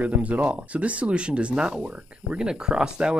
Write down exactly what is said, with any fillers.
algorithms at all. So this solution does not work. We're going to cross that